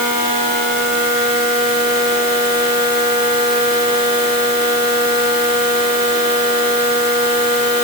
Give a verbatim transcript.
(no speech)